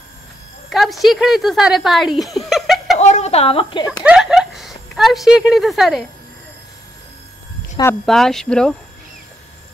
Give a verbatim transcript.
कब सीख रही तू सारे पहाड़ी और बता मके कब सीख रही तू सारे। शाबाश ब्रो।